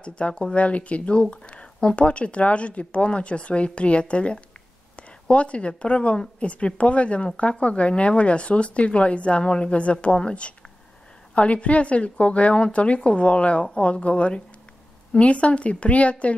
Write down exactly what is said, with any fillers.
tako veliki dug, on poče tražiti pomoć od svojih prijatelja. Otide prvom, ispripovede mu kakva ga je nevolja sustigla i zamoli ga za pomoć. Ali prijatelj koga je on toliko voleo odgovori: nisam ti prijatelj